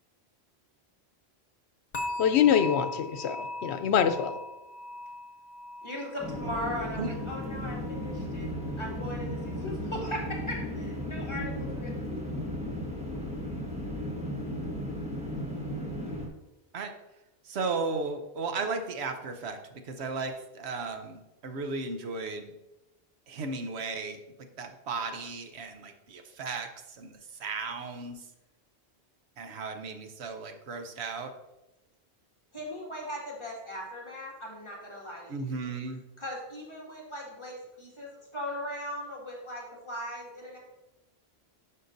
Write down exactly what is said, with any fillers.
Well, you know you want to, so, you know, you might as well. You look up tomorrow and I'm like, oh no, I finished it. I'm going into season four. No articles written. I, so, well, I like the After Effect because I liked, um, I really enjoyed Hemingway, like that body and like the effects and the sounds and how it made me so like grossed out. Hemingway had the best aftermath, I'm not gonna lie to you. Because mm-hmm. even with like Blake's pieces thrown around with like the flies in it,